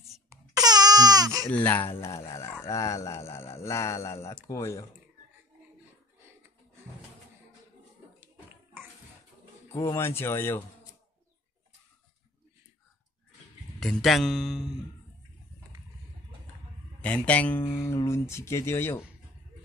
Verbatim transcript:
La la la la la la la la la la la coyo. Ku manjoyo. Dendang. Dendang lunci ke yo.